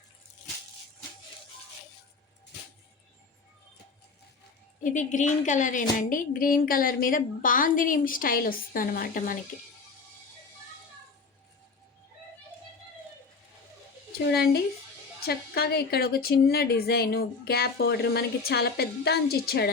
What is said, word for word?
ఇది green colour ఏనండి. Green colour మీద బాందిని స్టైల్ వస్తుంది అనమాట మనకి. చూడండి చక్కగా ఇక్కడ ఒక చిన్న డిజైను గ్యాప్ బోర్డర్ మనకి చాలా పెద్ద అంచు ఇచ్చాడు.